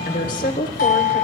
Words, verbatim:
And there are several foreign